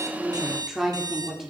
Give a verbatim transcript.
trying to think what to